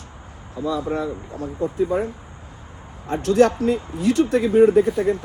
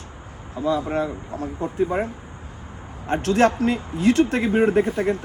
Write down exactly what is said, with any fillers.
ক্ষমা আপনারা আমাকে করতে পারেন। আর যদি আপনি ইউটিউব থেকে ভিডিও দেখে থাকেন